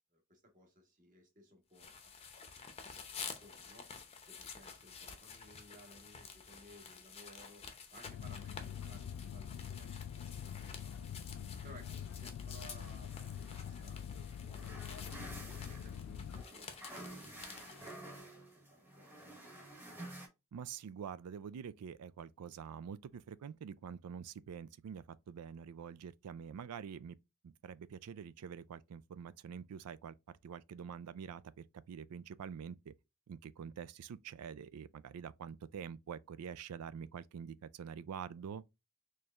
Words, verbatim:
Allora, questa cosa si è estesa un po' attorno, perché la famiglia, l'amici, i colleghi, il lavoro, anche paradossalmente, però ecco, sembra Ma sì, guarda, devo dire che è qualcosa molto più frequente di quanto non si pensi, quindi hai fatto bene a rivolgerti a me. Magari mi farebbe piacere ricevere qualche informazione in più, sai, qual- farti qualche domanda mirata per capire principalmente in che contesti succede e magari da quanto tempo, ecco, riesci a darmi qualche indicazione a riguardo?